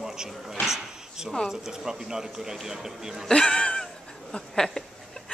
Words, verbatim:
watching, guys. So oh. I thought that's probably not a good idea. I better be a